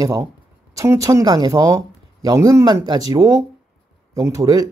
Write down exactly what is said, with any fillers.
청천강에서 영흥만까지로 영토를